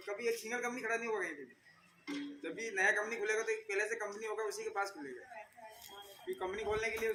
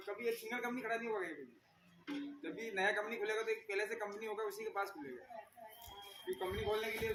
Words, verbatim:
कभी एक single company खड़ा नहीं होगा कहीं पे भी। जब भी नया कंपनी खुलेगा तो पहले से कंपनी होगा उसी के पास खुलेगा। फिर कंपनी खोलने के लिए